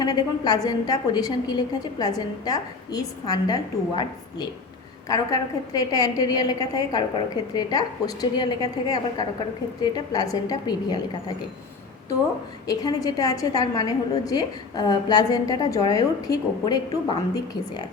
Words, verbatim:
এখানে দেখুন placenta position কী লেখা আছে, placenta is fundal towards left. কারো কারো ক্ষেত্রে এটা অ্যান্টেরিয়ার লেখা থাকে, কারো কারো ক্ষেত্রে এটা পোস্টেরিয়ার লেখা থাকে, আবার কারো কারো ক্ষেত্রে এটা প্লাজেন্টা প্রিভিয়া লেখা থাকে। তো এখানে যেটা আছে তার মানে হলো যে প্লাজেন্টাটা জরায়ুর ঠিক ওপরে একটু বাম দিক ঘেঁষে আছে।